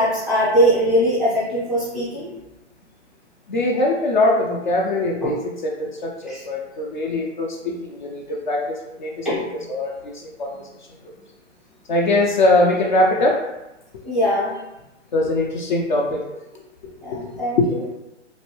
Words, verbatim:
Apps, are they really effective for speaking? They help a lot with vocabulary and basic sentence structures, but to really improve speaking, you need to practice with native speakers or at least in conversation groups. So I guess uh, we can wrap it up. Yeah. It was an interesting topic. Yeah, thank you.